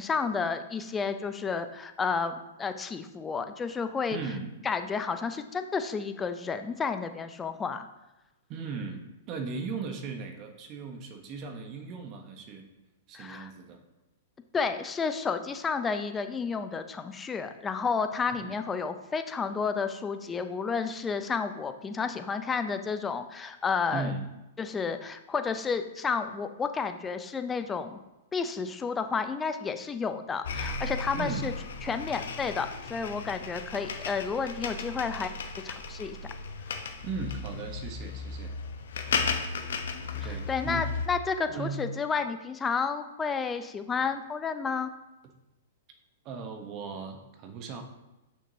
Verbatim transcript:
上的一些就是呃呃起伏，就是会嗯感觉好像是真的是一个人在那边说话。嗯，那您用的是哪个？是用手机上的应用吗？还是什么样子的？对，是手机上的一个应用的程序，然后它里面嗯会有非常多的书籍，无论是像我平常喜欢看的这种，呃，嗯就是或者是像我我感觉是那种历史书的话，应该也是有的，而且他们是嗯。全免费的，所以我感觉可以，呃，如果你有机会还可以尝试一下。嗯，好的，谢谢谢谢。对，对，那嗯那这个除此嗯。之外，你平常会喜欢烹饪吗？呃，我谈不上。